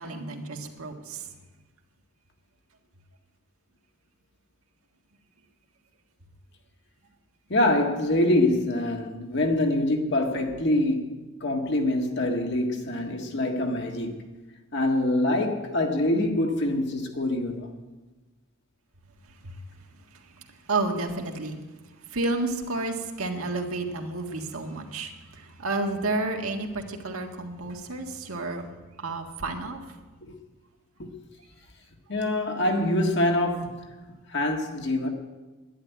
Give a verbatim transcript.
than just prose. Yeah, it really is. And when the music perfectly complements the lyrics, and it's like a magic, and like a really good film score, you know. Oh, definitely. Film scores can elevate a movie so much. Are there any particular composers you're a fan of? Yeah, I'm huge fan of Hans Zimmer.